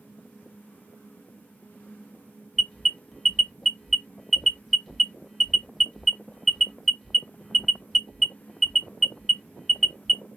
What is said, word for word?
(no speech)